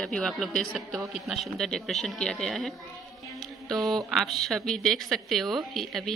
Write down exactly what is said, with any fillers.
अभी आप लोग देख सकते हो कितना सुंदर डेकोरेशन किया गया है। तो आप सभी देख सकते हो कि अभी